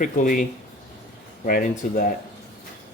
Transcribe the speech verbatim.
prickly right into that